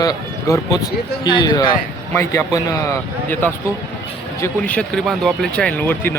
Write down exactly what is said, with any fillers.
घरपोच ही माहिती आपण देत असतो. जे कोणी शेतकरी बांधव आपल्या चॅनलवरती